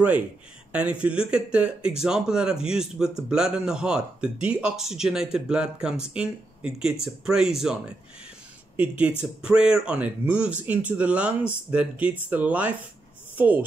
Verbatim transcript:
pray. And if you look at the example that I've used with the blood and the heart, the deoxygenated blood comes in, it gets a praise on it. It gets a prayer on it, moves into the lungs, that gets the life force